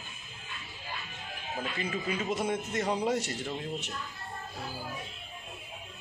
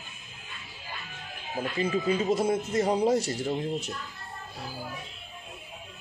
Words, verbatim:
মানে পিন্টু পিন্টু প্রধানের নেতৃত্বে হামলা হয়েছে যেটা অভিযোগ হচ্ছে।